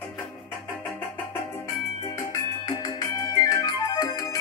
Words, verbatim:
(no speech)